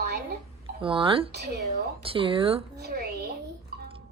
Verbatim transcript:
One. One. Two. Two. Three.